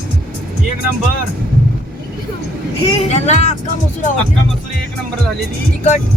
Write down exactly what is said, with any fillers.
एक नंबर. त्यांना अक्का मसूर आवडते. अक्का मसूर एक नंबर झालेली. तिखट